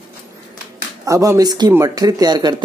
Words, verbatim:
अब हम इसकी मठरी तैयार करते हैं।